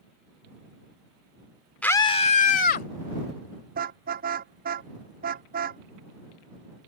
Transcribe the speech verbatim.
(no speech)